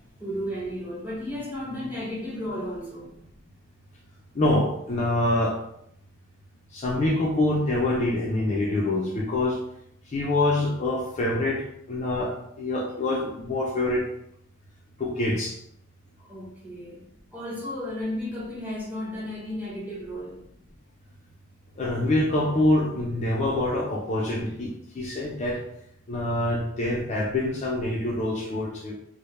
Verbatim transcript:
to do any role, but he has not done negative role also. No, na, Sami Kapoor never did any negative roles because he was a favorite. Na, he he was more favorite to kids. Okay. Also, Ranbir Kapoor has not done any negative role. Ranbir Kapoor never got an opportunity. He, he said that uh, there have been some negative roles towards him.